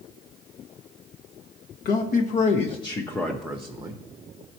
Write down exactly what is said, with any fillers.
God be praised, she cried presently.